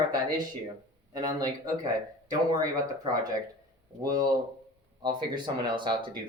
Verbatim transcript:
that issue. And I'm like, okay, don't worry about the project. We'll, I'll figure someone else out to do